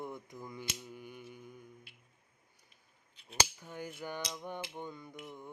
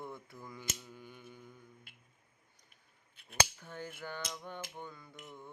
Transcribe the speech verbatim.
তুমি কোথায় যাবা বন্ধু?